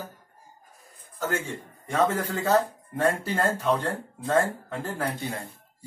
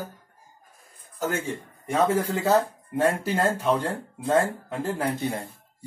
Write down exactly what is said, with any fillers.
अब देखिए यहाँ पे जैसे लिखा है ninety nine thousand nine hundred ninety nine,